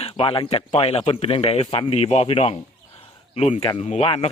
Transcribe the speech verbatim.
ว่าหลังจากปล่อยแล้วเพิ่นเป็นยังไงฝันดีบ่พี่น้องรุ่นกันหมู่บ้านเนาะ